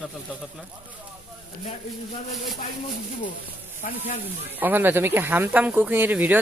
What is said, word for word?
ওখানে তুমি কি হামতাম কুকিং এর ভিডিও